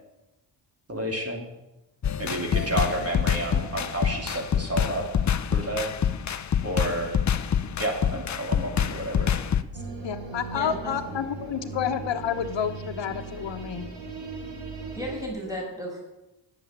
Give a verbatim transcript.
Relation. Maybe we could jog our memory on, on how she set this all up for that. Or, yeah, I don't know, whatever. Yeah, I, I'll, I'll, I'm willing to go ahead, but I would vote for that if it were me. Yeah, we can do that.